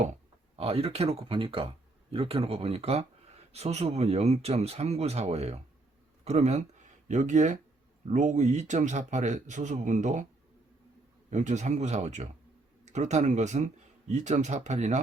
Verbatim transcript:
아 이렇게 해놓고 보니까 이렇게 해놓고 보니까 소수분 영 점 삼구사오예요. 그러면 여기에 로그 이 점 사팔의 소수분도 영 점 삼구사오죠. 그렇다는 것은 이 점 사팔이나